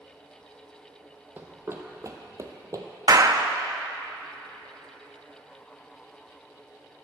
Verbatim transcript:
(no speech)